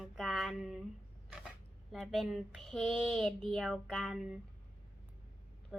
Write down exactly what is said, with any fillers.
กันและเป็นเพศเดียวกัน